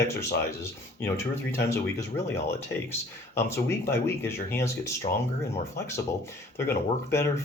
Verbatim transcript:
exercises, you know, two or three times a week is really all it takes. Um, so week by week, as your hands get stronger and more flexible, they're going to work better,